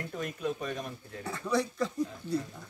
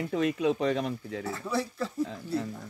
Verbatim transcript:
ಎಂಟು ವೈಕ್ಲ ಉಪಯೋಗ ಮಂತ್